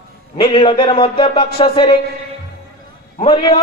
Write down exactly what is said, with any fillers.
নীল নদের মধ্যে বাক্স ছেড়ে মরিয়া